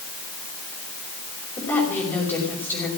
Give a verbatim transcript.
But that made no difference to her